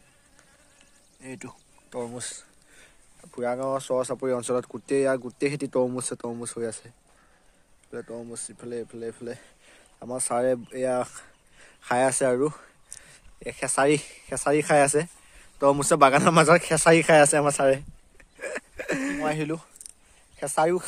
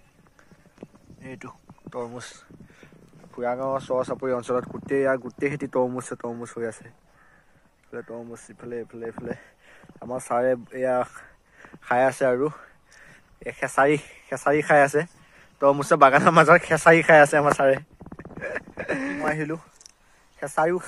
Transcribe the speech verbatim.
এইটো তৰমুজ ভূঞাগাঁও চৰ চাপৰি অঞ্চলত গোটেই ইয়াৰ গোটেই খেতি তৰমুজ তৰমুজ হৈ আছে এইফালে তৰমুজ ইফালে এইফালে এইফালে আমাৰ ছাৰে এয়া খাই আছে আৰু খেচাৰি খেচাৰি খাই আছে তৰমুজৰ বাগানৰ মাজত খেচাৰি খাই আছে আমাৰ ছাৰে মই আহিলোঁ খেচাৰিও